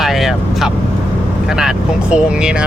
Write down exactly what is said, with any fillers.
ขับขนาดโค้งๆนี้นะครับ